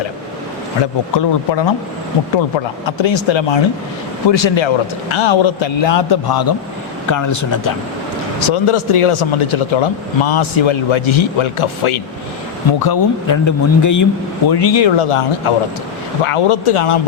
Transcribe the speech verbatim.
സ്ഥലം. അവിടെ പൊക്കൾ ഉൾപ്പെടണം, മുട്ട ഉൾപ്പെടണം, അത്രയും സ്ഥലമാണ് പുരുഷൻ്റെ ഔറത്ത്. ആ ഔറത്തല്ലാത്ത ഭാഗം കാണൽ സുന്നത്താണ്. സ്വതന്ത്ര സ്ത്രീകളെ സംബന്ധിച്ചിടത്തോളം മാസി വൽ വജിഹി വൽ കഫൈൻ, മുഖവും രണ്ട് മുൻകൈയും ഒഴികെയുള്ളതാണ് ഔറത്ത്. അപ്പോൾ ഔറത്ത് കാണാൻ